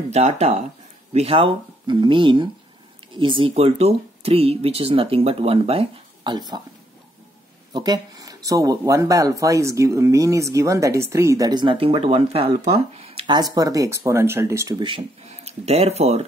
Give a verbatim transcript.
data, we have mean is equal to three, which is nothing but one by alpha. Okay, so one by alpha is given, mean is given, that is three, that is nothing but one by alpha as per the exponential distribution. Therefore,